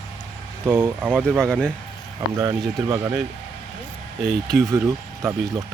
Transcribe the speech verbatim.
তো আমাদের বাগানে আমরা নিজেদের বাগানে এই কিউফেরু তাবিজ লটটা